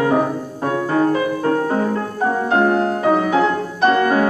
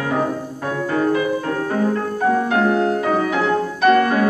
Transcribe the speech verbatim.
(no speech)